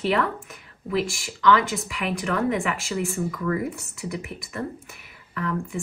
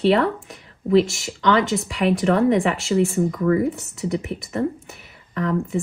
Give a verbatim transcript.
here, which aren't just painted on. There's actually some grooves to depict them. Um, there's